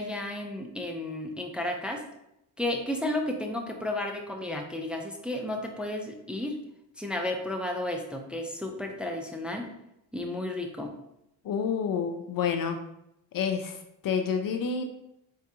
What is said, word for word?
allá en, en, en Caracas, ¿qué, ¿qué es algo que tengo que probar de comida? Que digas, es que no te puedes ir sin haber probado esto, que es súper tradicional y muy rico. Uh, bueno, este, yo diría,